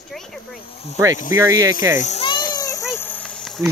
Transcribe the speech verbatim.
Straight or break? Break. B R E A K.